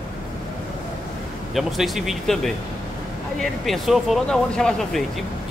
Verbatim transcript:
Já mostrei esse vídeo também. Aí ele pensou, falou, não, vou deixar mais pra frente.